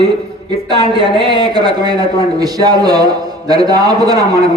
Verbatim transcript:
ఇట్లాంటి అనేక రకమైనటువంటి విషయాల్లో దరిదాపుగా మనకు